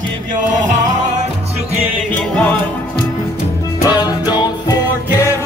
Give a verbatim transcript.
Give your heart to anyone, but don't